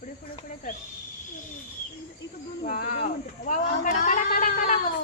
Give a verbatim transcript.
पुढे पुढे पुढे कर. वाव वाव कडा कडा कडा कडा.